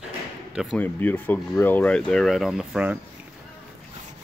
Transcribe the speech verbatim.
Definitely a beautiful grill right there, right on the front.